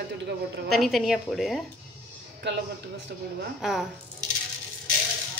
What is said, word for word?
தொட்டுக்க போட்டுறவா? தனித்தனியா போடு. கடலை பருப்பு ஃபர்ஸ்ட் போடுவா. ஆ